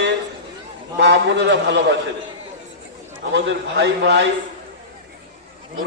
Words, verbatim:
মা বোনেরা ভালোবাসেন, আমাদের ভাই ভাই